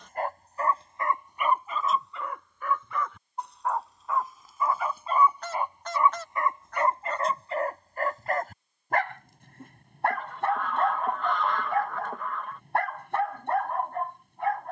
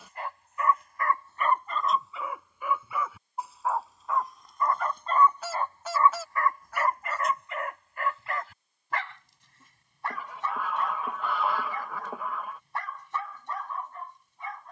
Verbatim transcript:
(no speech)